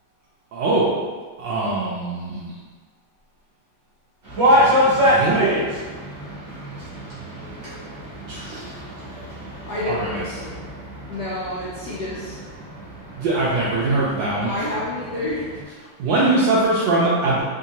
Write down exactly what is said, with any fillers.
Oh, um... Quiet on set, please. Are you Artemis? No, it's Cetus. I've never heard of that one. I haven't either. One who suffers from a